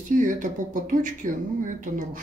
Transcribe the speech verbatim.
Это по поточке, ну это нарушение.